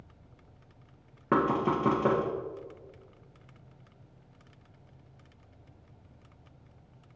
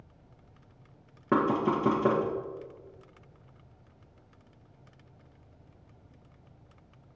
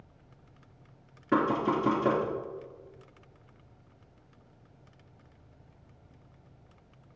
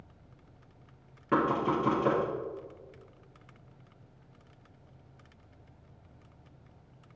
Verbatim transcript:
(no speech)